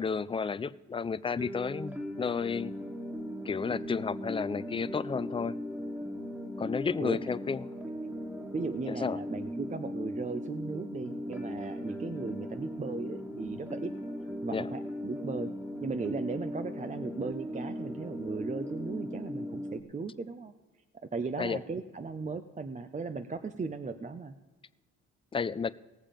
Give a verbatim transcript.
đường hoặc là giúp, ờ, người ta đi tới nơi, kiểu là, trường học hay là này kia tốt hơn thôi. Còn nếu giúp người Ủa? theo cái Ví dụ như dạ là sao ạ? bạn cứu có một người rơi xuống nước đi, nhưng mà những cái người người ta biết bơi ấy, thì rất là ít và Dạ. không phải biết bơi. Nhưng mình nghĩ là nếu mình có cái khả năng được bơi như cá thì mình thấy một người rơi xuống nước thì chắc là mình cũng sẽ cứu chứ, đúng không? Ờ, Tại vì đó À, dạ. là cái khả năng mới của mình mà, có nghĩa là mình có cái siêu năng lực đó mà. À, dạ, mình